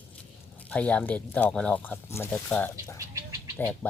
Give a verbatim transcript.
พยายามเด็ดดอกมันออกครับมันจะก็แตกใบ